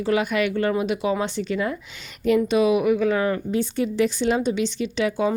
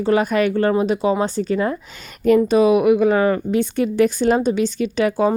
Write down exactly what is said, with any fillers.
এগুলো খাই এগুলোর মধ্যে কম আছে কিনা, কিন্তু ওইগুলো বিস্কিট দেখছিলাম তো বিস্কিটটা কম